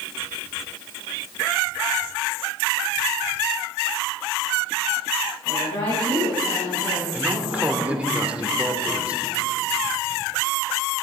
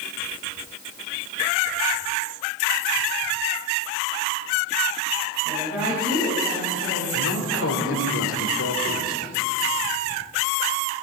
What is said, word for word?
Not called